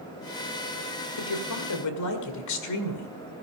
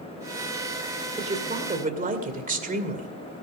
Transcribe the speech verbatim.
But your father would like it extremely.